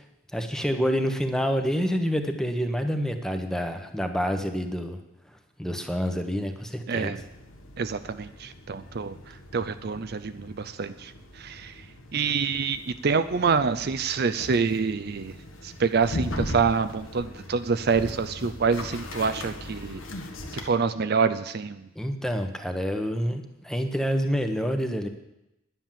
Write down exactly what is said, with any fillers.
Acho que chegou ali no final ali, já devia ter perdido mais da metade da, da base ali do, dos fãs ali, né? Com certeza. É, exatamente. Então, teu, teu retorno já diminui bastante. E, e tem alguma, assim, se, se, se pegar assim, pensar, bom, todo, todas as séries que tu assistiu, quais assim tu acha que, que foram as melhores, assim? Então, cara, eu, entre as melhores ali,